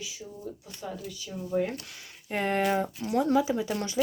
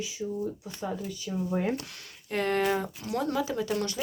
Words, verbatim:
посаду, чим ви, матимете можливість